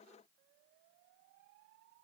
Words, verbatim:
(no speech)